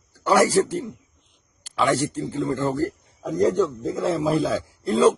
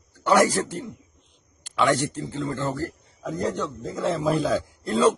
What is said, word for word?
अढ़ाई से तीन अढ़ाई से तीन किलोमीटर होगी। और ये जो देख रहे हैं महिला है, इन लोग